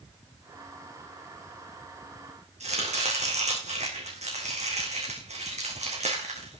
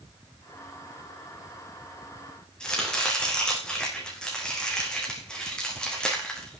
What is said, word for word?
(no speech)